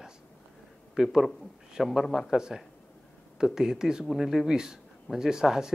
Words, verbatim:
paper शंभर मार्काचा आहे तर तेहतीस गुणिले वीस म्हणजे सहाशे